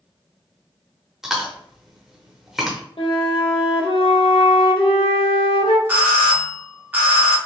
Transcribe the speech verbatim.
(no speech)